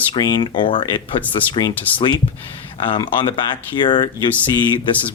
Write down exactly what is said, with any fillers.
screen or it puts the screen to sleep. Um, on the back here, you see this is